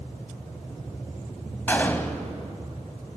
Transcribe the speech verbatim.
(no speech)